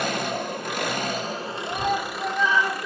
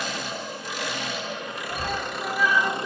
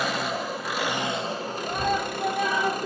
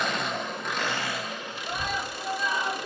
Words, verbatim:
(no speech)